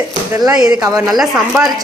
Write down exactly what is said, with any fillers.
இதெல்லாம் எதுக்கு அவ நல்லா சம்பாரிச்சு